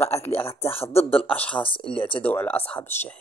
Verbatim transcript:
أخطأت لأنها تاخذ ضد الأشخاص اللي اعتدوا على أصحاب الشاحن.